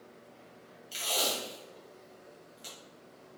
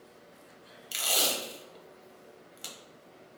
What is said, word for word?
(no speech)